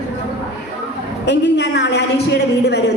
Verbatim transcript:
എങ്കിൽ ഞാൻ നാളെ അനീഷയുടെ വീട് വരെ